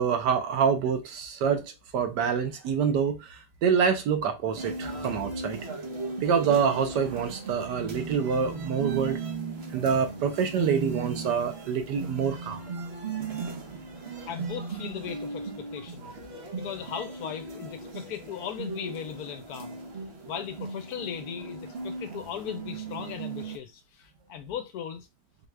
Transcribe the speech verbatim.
uh, how, how both search for balance even though their lives look opposite from outside, because the housewife wants the uh, little wor- more world and the professional lady wants a little more calm. And both feel the weight of expectation. Because the housewife is expected to always be available and calm, while the professional lady is expected to always be strong and ambitious. And both roles